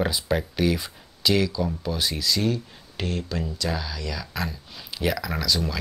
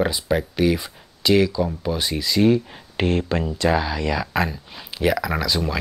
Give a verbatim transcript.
perspektif, C komposisi, D pencahayaan. Ya anak-anak semua.